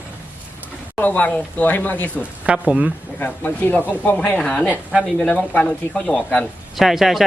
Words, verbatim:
ระวังตัวให้มากที่สุดครับผมนะครับบางทีเราก้มๆให้อาหารเนี่ยถ้ามีอะไรบ้างปลาบางทีเขาหยอกกันใช่ใช่ใช่